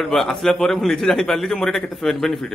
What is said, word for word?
आसला पर मुझे जानी पार्ली मोर एटा केते बेनिफिट